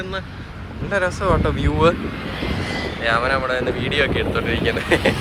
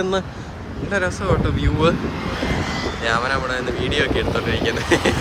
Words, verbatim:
നല്ല രസം കേട്ടോ വ്യൂ. അവൻ അവിടെ വീഡിയോ ഒക്കെ എടുത്തോണ്ടിരിക്കുന്നത്.